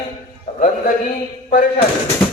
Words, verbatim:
गंदगी, परेशानी।